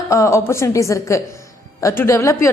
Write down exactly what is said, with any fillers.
Opportunities இருக்கு. To develop your